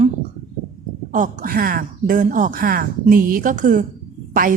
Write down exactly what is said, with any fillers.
ออกห่างเดินออกห่างหนีก็คือไป